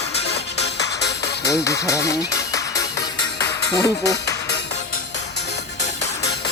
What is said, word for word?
어이구 잘하네. 어이구